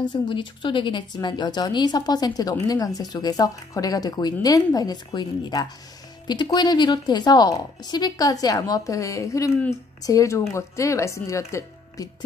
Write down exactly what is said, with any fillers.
상승분이 축소되긴 했지만 여전히 사 퍼센트 넘는 강세 속에서 거래가 되고 있는 바이낸스 코인입니다. 비트코인을 비롯해서 십 위까지 암호화폐 흐름 제일 좋은 것들 말씀드렸듯 비트